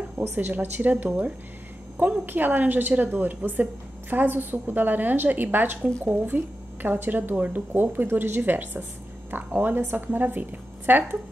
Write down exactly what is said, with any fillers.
ou seja, ela tira dor. Como que a laranja tira dor? Você faz o suco da laranja e bate com couve, que ela tira dor do corpo e dores diversas, tá? Olha só que maravilha, certo?